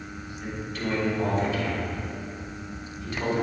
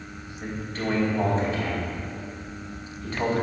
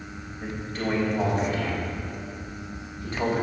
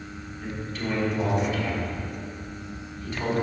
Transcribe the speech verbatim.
They're doing all they can. He told